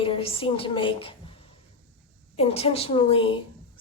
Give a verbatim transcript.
seem to make intentionally